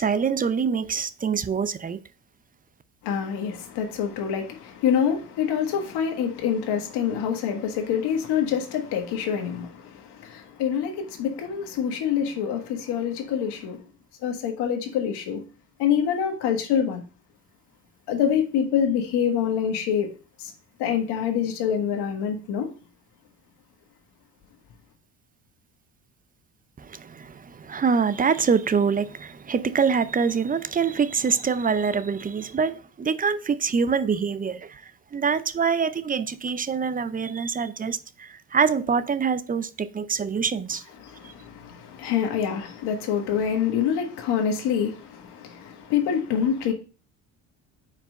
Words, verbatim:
Silence only makes things worse, right? Uh, yes, that's so true. Like, you know, it also find it interesting how cybersecurity is not just a tech issue anymore. You know, like it's becoming a social issue, a physiological issue, a psychological issue, and even a cultural one. Uh, The way people behave online shapes the entire digital environment, no? Huh, that's so true. Like ethical hackers, you know, can fix system vulnerabilities, but they can't fix human behavior. And that's why I think education and awareness are just as important as those technique solutions. Huh, yeah, that's so true. And you know, like honestly, people don't treat